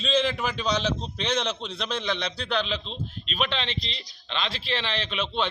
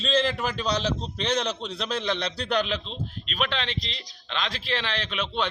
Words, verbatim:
లేనటువంటి వాళ్లకు, పేదలకు, నిజమైన లబ్ధిదారులకు ఇవ్వటానికి రాజకీయ నాయకులకు